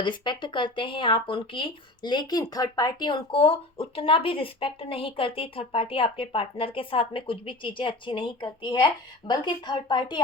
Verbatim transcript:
Respect करते हैं आप उनकी, लेकिन थर्ड पार्टी उनको उतना भी रिस्पेक्ट नहीं करती। थर्ड पार्टी आपके पार्टनर के साथ में कुछ भी चीज़ें अच्छी नहीं करती है, बल्कि थर्ड पार्टी